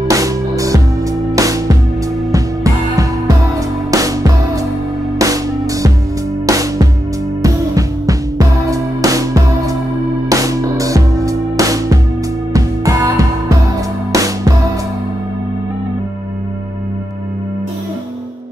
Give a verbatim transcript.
(no speech)